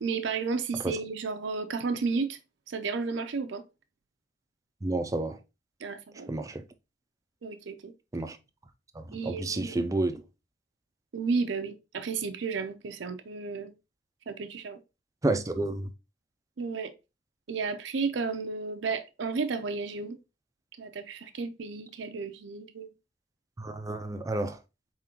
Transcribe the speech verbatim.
Mais par exemple, si Après, ça- c'est genre euh, quarante minutes, ça te dérange de marcher ou pas? non, ça va, Ah, ça je va. peux marcher. Ok, ok. Ça marche. Ça va. En plus, Et s'il fait beau et tout. oui, bah oui. Après, s'il pleut, j'avoue que c'est un peu, c'est un peu différent. Ouais, c'est drôle. Ouais. Et après, comme, euh, bah, en vrai, t'as voyagé où? T'as, t'as pu faire quel pays, quelle ville? Euh, alors.